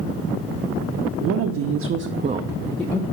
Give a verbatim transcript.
One of these was a quilt, the other